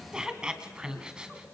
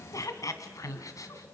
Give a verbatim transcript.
That's funny.